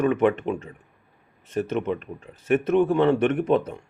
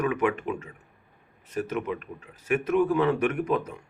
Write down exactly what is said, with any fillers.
శత్రువులు పట్టుకుంటాడు శత్రువు పట్టుకుంటాడు శత్రువుకి మనం దొరికిపోతాం.